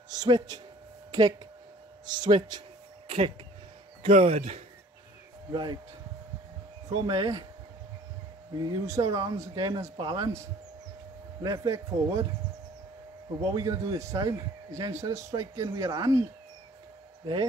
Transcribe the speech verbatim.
Switch, kick, switch, kick. Good. Right. From here, we use our arms again as balance. Left leg forward. But what we're going to do this time is instead of striking with your hand, there,